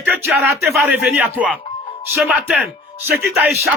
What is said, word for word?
que tu as raté va revenir à toi. Ce matin, ce qui t'a échappé